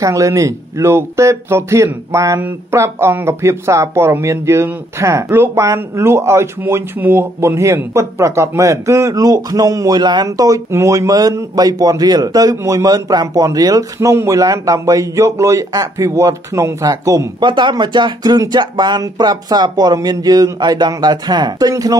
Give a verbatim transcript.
Càng lên nỉ lục tép số thiên bàn prap ongกับเพียบซาปรมีนยืงท่าลูกบานลูกอ้อยชมวยชมัวบนเฮียงปัดประกอบเมินคือลูกขนมมวยล้านโต้มวยเมินใบปอนเรียลเติมมวยเมินปรามปอนเรียลขนมมวยล้านดำใบยกลอยอภิวัตขนมถากลมปตามมาจ้าครึ่งจะบานปรับซาปรมีนยืงไอดังได้ท่าติงขนม